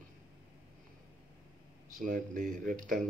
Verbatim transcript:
slightly rectangle.